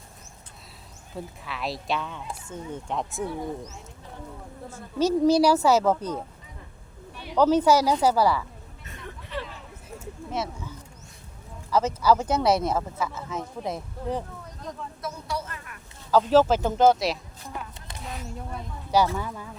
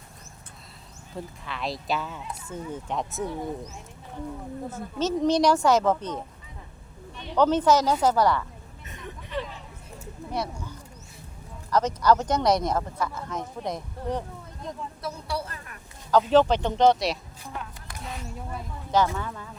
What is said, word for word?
เพิ่นขายจ้าซื้อจ้าซื้อมีมีแนวใส่บ่พี่โอ้มีใส่แนวใส่บ่ล่ะแม่นเอาไปเอาไปจังไดเนี่ยเอาไปขายให้ผู้ใดเลือกตรงโต๊ะอะค่ะเอายกไปตรงโต๊ะเจ้ค่ะเดี๋ยวหนูยกไว้จ้ามามา